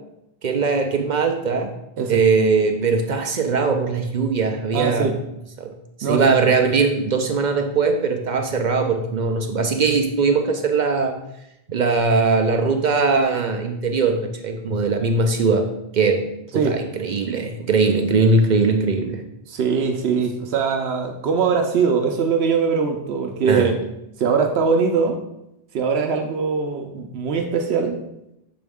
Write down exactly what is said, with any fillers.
que es, la, que es más alta, Esa. eh, pero estaba cerrado por las lluvias. Ah, Había, sí. o sea, se No, iba a sí. reabrir dos semanas después, pero estaba cerrado porque no, no se- Así que tuvimos que hacer la, la, la ruta interior, ¿cachai? Como de la misma ciudad, que, puta, Sí. increíble, increíble, increíble, increíble, increíble. Sí, sí. O sea, ¿cómo habrá sido? Eso es lo que yo me pregunto. Ah, Porque si ahora está bonito, si ahora es algo muy especial,